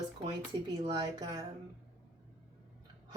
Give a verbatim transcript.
It's going to be like um